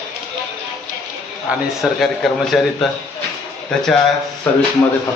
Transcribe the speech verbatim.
आणि सरकारी कर्मचारी तर त्याच्या सर्व्हिसमध्ये फक्त